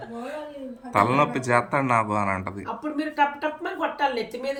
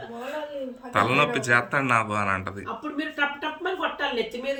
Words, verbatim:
తలనొప్పి చేస్తాడు నాకు అని అంటది. అప్పుడు మీరు టప్ టప్ అని కొట్టాలి నెత్తి మీద.